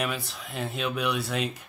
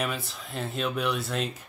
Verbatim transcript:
And Hillbillies Incorporated